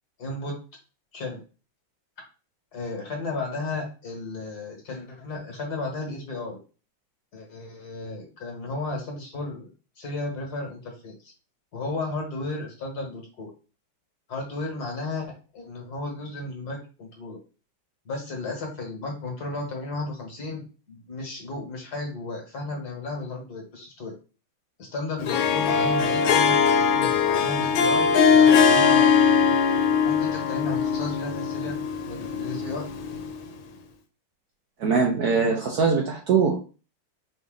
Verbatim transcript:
input channel. آه خدنا بعدها ال خدنا خدنا بعدها ال إس بي آي. آه كان هو stands for serial preference interface، وهو hardware standard protocol. hardware معناها إن هو جزء من المايكرو كنترولر، بس للأسف المايكرو كنترولر اللي هو تمانين واحد وخمسين مش جو مش حاجة جواه، فاحنا بنعملها بالهاردوير بالسوفت وير. ستاندرد ممكن تتكلم عن الخصائص بتاعت السيريال الاي سي ار؟ تمام. الخصائص بتاعته